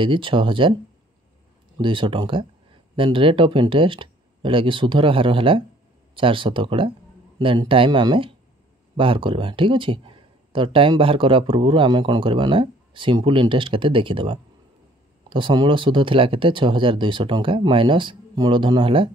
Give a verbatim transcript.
यदि छह हजार दुईश टंका देन रेट ऑफ इंटरेस्ट जोटा कि सुधर हार है चार शतकड़ा देन टाइम आम बाहर करवा ठीक अच्छे। तो टाइम बाहर करवा पूर्व आम कौन करवा ना सिंपल इंटरेस्ट केते देखीदेवा। तो समूल सुध थिला केते छह हजार दुईश टंका माइनस मूलधन है